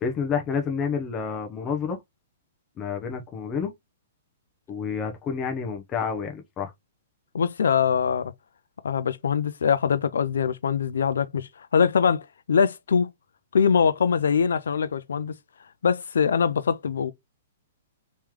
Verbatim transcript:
باذن الله احنا لازم نعمل آه، مناظره ما بينك وما بينه، وهتكون يعني ممتعه أوي يعني بصراحه. بص يا آه، باشمهندس، آه، حضرتك قصدي يا باشمهندس، دي حضرتك مش حضرتك طبعا لست قيمة وقامة زينا عشان اقول لك يا باشمهندس، بس انا اتبسطت